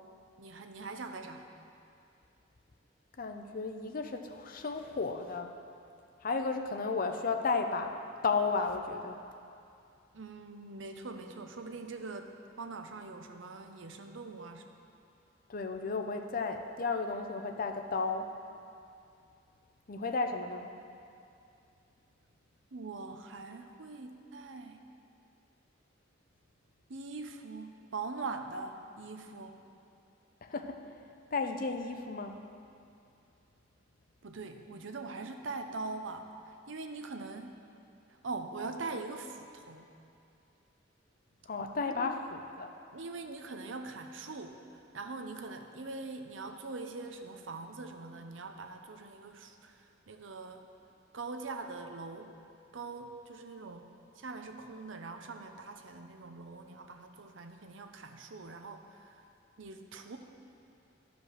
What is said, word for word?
你还你还想带啥？感觉一个是生火的，还有一个是可能我需要带一把刀吧，我觉得。嗯，没错没错，说不定这个荒岛上有什么野生动物啊什么。对，我觉得我会带第二个东西，我会带个刀。你会带什么呢？我还会带衣服，保暖的衣服。带一件衣服吗？不对，我觉得我还是带刀吧，因为你可能，哦，我要带一个斧头。哦，带一把斧子。因为你可能要砍树，然后你可能因为你要做一些什么房子什么的，你要把它做成一个树那个高架的楼，高就是那种下面是空的，然后上面搭起来的那种楼，你要把它做出来，你肯定要砍树，然后你土